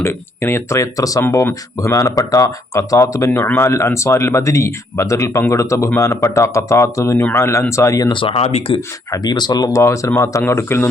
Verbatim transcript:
ഇങ്ങനെ എത്രയെത്ര സംഭവം ബഹുമാനപ്പെട്ട ഖത്താത്ത് ബിൻ നുഅ്മാൻ അൻസാരി മദനി ബദറിൽ പങ്കെടുത്ത ബഹുമാനപ്പെട്ട ഖത്താത്ത് ബിൻ നുഅ്മാൻ അൻസാരി എന്ന സ്വഹാബിക്ക് ഹബീബ് സല്ലല്ലാഹു അലൈഹി വസല്ലം തങ്ങളുടെ